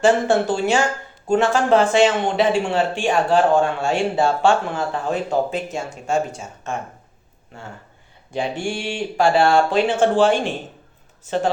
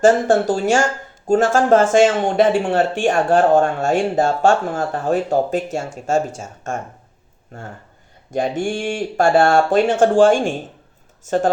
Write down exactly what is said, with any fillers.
Dan tentunya gunakan bahasa yang mudah dimengerti agar orang lain dapat mengetahui topik yang kita bicarakan. Nah, jadi pada poin yang kedua ini, setelah